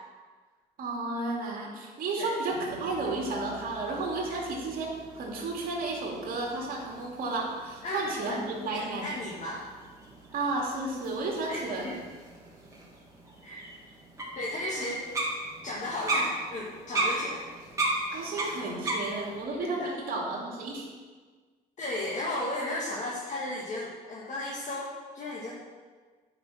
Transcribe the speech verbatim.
哦，原来你一说比较可爱的，我就想到他了。然后我又想起之前很出圈的一首歌，它像《乘风破浪》，啊，唱起来很多白白兔。爱你嘛，啊，是是，我就想起了。对，他就是长得好看，又长得久。他声音很甜，我都被他迷倒了，他声音。对，然后我也没有想到他的已经，嗯，刚才一搜，居然已经